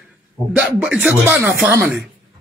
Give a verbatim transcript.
da c'est comment na faramane